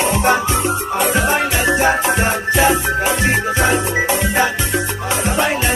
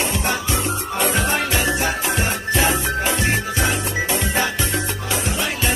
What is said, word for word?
(no speech)